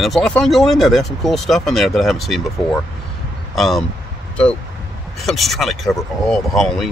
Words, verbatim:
And it's a lot of fun going in there. They have some cool stuff in there that I haven't seen before. Um, so I'm just trying to cover all the Halloween